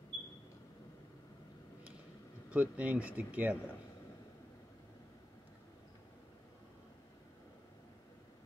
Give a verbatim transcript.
put things together.